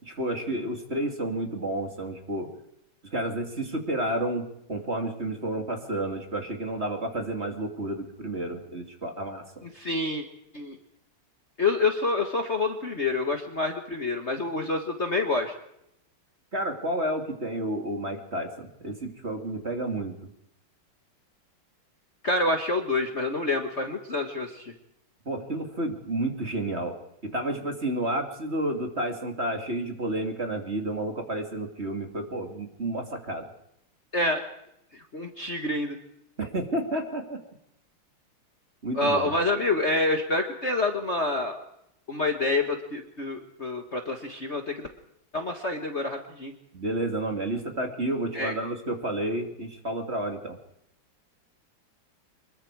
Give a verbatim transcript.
Tipo, acho que os três são muito bons, são, tipo, os caras se superaram conforme os filmes foram passando. Tipo, eu achei que não dava pra fazer mais loucura do que o primeiro. Eles, tipo, amassam. Sim. Eu, eu, sou, eu sou a favor do primeiro, eu gosto mais do primeiro, mas os outros eu também gosto. Cara, qual é o que tem o, o Mike Tyson? Esse, tipo, é o que me pega muito. Cara, eu achei o dois, mas eu não lembro, faz muitos anos que eu assisti. Pô, aquilo foi muito genial. E tava, tipo assim, no ápice do, do Tyson tá cheio de polêmica na vida, o maluco aparecer no filme. Foi, pô, uma sacada. É, um tigre ainda. Muito uh, mas, amigo, é, eu espero que eu tenha dado uma, uma ideia pra tu, pra, pra tu assistir, mas eu tenho que dar uma saída agora rapidinho. Beleza, não, minha lista tá aqui, eu vou te é. mandar os que eu falei e a gente fala outra hora, então.